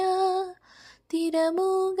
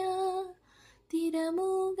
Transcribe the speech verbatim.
తీరముగా